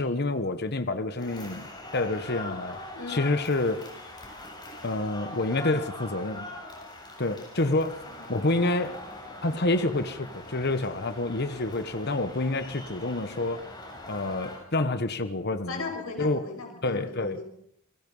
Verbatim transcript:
因为我决定把这个生命带到这个世界上来，其实是，呃，我应该对此负责任。对，就是说，我不应该，他他也许会吃苦，就是这个小孩他不也许会吃苦，但我不应该去主动的说，呃，让他去吃苦或者怎么样。那不会，那不会，那不会。对对。